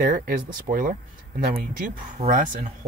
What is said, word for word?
there is the spoiler. And then when you do press and